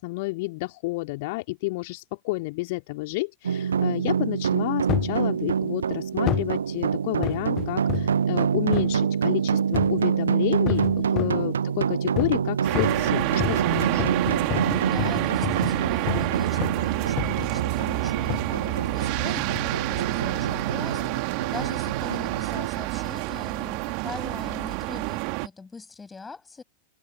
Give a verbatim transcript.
основной вид дохода, да, и ты можешь спокойно без этого жить, э, я бы начала сначала ви- вот рассматривать э, такой вариант, как э, уменьшить количество уведомлений в э, такой категории, как соцсети. Что скажешь? Да, действительно, такое количество подписчиков зачастую очень важно ускорить. Если ты заходишь в пост, даже если кто-то написал сообщение, как правило, оно не требует какой-то быстрой реакции.